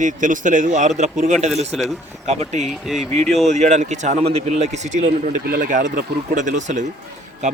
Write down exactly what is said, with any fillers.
తెలుస్తలేదు, ఆరుద్ర పురుగు అంటే తెలుస్తలేదు. కాబట్టి ఈ వీడియో తీయడానికి చాలామంది పిల్లలకి, సిటీలో ఉన్నటువంటి పిల్లలకి ఆరుద్ర పురుగు కూడా తెలుస్తలేదు.